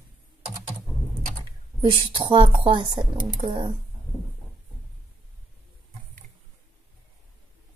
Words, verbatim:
Oui, je suis trop accro à ça, donc... Euh...